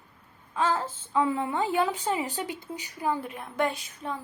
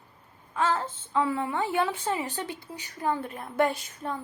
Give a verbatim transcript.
Az anlama. Yanıp sönüyorsa bitmiş falandır yani. beş falan.